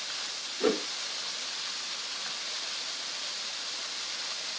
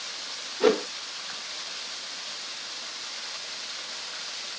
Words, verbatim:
(no speech)